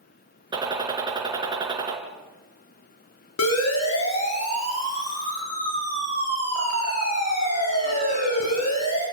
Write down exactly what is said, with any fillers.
(no speech)